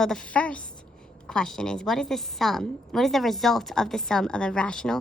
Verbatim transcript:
So the first question is, what is the sum, what is the result of the sum of a rational